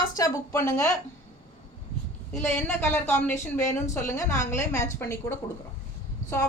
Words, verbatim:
ஃபாஸ்ட்டாக புக் பண்ணுங்கள். இதில் என்ன கலர் காம்பினேஷன் வேணும்னு சொல்லுங்கள், நாங்களே மேட்ச் பண்ணி கூட கொடுக்குறோம். ஸோ